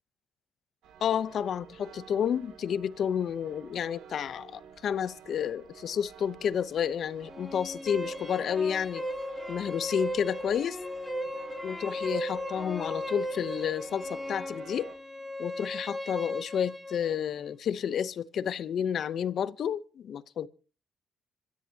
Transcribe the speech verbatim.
اه طبعا، تحطي توم، تجيبي توم يعني بتاع خمس ك- فصوص توم كده صغير، يعني متوسطين مش كبار قوي يعني، مهروسين كده كويس. وتروحي حطاهم على طول في الصلصة بتاعتك دي. وتروحي حاطة شوية آه، فلفل اسود كده حلوين ناعمين برضو مطحون.